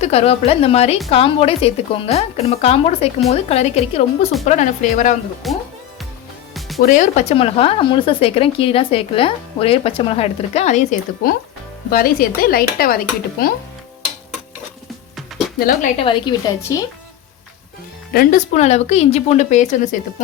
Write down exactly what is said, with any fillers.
கருவேப்பிலை இந்த மாதிரி காம்போடே சேர்த்துக்கோங்க. நம்ம காம்போடு சேர்க்கும் போது கலரிக்கறிக்கு ரொம்ப சூப்பராக நல்ல ஃப்ளேவராக வந்துருக்கும். ஒரே ஒரு பச்சை மிளகா நான் முழுசாக சேர்க்குறேன், கீரிலாம் சேர்க்கல. ஒரே ஒரு பச்சை மிளகா எடுத்துருக்கேன், அதையும் சேர்த்துப்போம். இப்போ அதையும் சேர்த்து லைட்டாக வதக்கி விட்டுப்போம். இந்தளவுக்கு லைட்டாக வதக்கி விட்டாச்சு. ரெண்டு ஸ்பூன் அளவுக்கு இஞ்சி பூண்டு பேஸ்ட் வந்து சேர்த்துப்போம்.